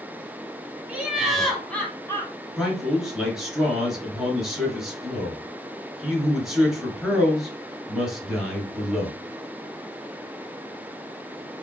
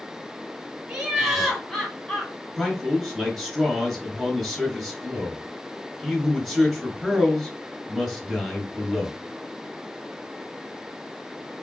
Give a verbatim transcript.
Trifles like straws upon the surface flow. He who would search for pearls must dive below.